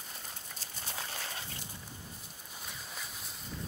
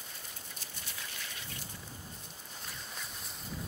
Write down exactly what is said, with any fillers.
(no speech)